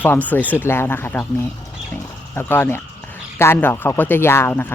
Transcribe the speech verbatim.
ฟอร์มสวยสุดแล้วนะคะดอกนี้แล้วก็เนี่ยก้านดอกเขาก็จะยาวนะคะ